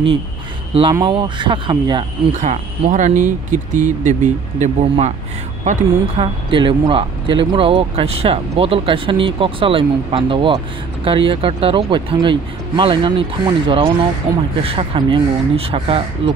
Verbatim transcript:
ni lamao sakhamya ungkha Maharani Kirti Devi Deborma patimungkha telemura telemura o kaisa bodol kaisa ni koksalaimung pandawo karyakarta rok bai thangai malainani thangmani jorao no omhaike sakhamya ngo ni saka